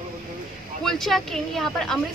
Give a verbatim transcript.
kulcha king यहाँ पर अमृत